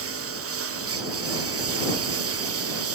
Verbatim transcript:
(no speech)